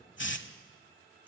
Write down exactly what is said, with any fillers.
(no speech)